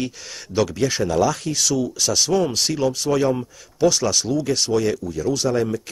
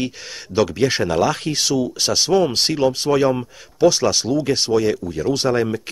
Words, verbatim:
dok bješe na Lahisu, sa svom silom svojom posla sluge svoje u Jeruzalem